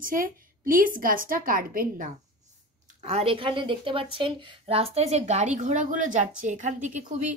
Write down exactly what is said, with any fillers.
Please গাছটা কাটবেন না। আর এখানে দেখতে পাচ্ছেন রাস্তায় যে গাড়ি ঘোড়াগুলো যাচ্ছে, এখান থেকে খুবই